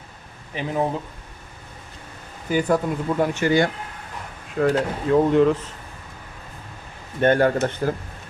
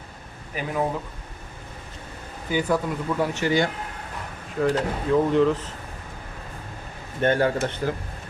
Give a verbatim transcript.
emin olduk. Tesisatımızı buradan içeriye şöyle yolluyoruz. Değerli arkadaşlarım.